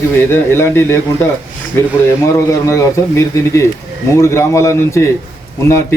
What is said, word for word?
ఏదైనా ఎలాంటివి లేకుండా మీరు ఇప్పుడు ఎంఆర్ఓ గారు ఉన్నారు కాబట్టి మీరు దీనికి మూడు గ్రామాల నుంచి ఉన్న